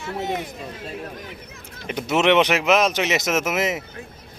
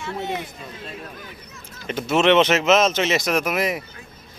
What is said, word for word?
একটু দূরে বসো ইকবাল, চলে এসছো যে তুমি।